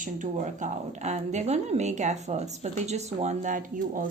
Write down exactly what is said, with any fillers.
to work out, and they're going to make efforts, but they just want that you also